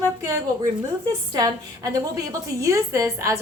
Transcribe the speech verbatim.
Up good. We'll remove the stem, and then we'll be able to use this as